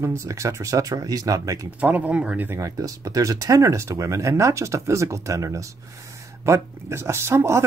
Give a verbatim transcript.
et cetera, et cetera. He's not making fun of them or anything like this, but there's a tenderness to women, and not just a physical tenderness, but some other